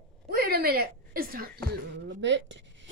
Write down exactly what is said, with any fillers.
Wait a minute. It's not a little bit.